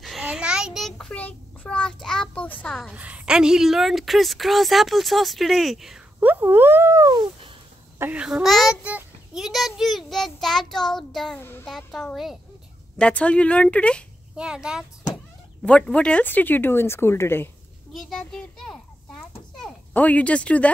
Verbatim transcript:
And I did crisscross applesauce. And he learned crisscross applesauce today. Woo-hoo! Uh-huh. But you don't do that. That's all done. That's all it. That's all you learned today? Yeah, that's it. What What else did you do in school today? You don't do that. That's it. Oh, you just do that?